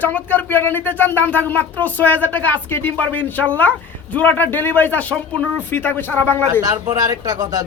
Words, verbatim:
চমৎকার পেয়ারা নিতে চান দাম থাকবে মাত্র ছয় হাজার টাকা আজকে ডিম পারবে ইনশাআল্লাহ জোড়াটা ডেলিভারি চার্জ সম্পূর্ণ ফ্রি থাকবে সারা বাংলাদেশ তারপর আরেকটা কথা